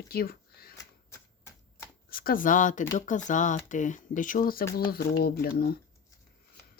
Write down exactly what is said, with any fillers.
хотів сказати, доказати, для чого це було зроблено.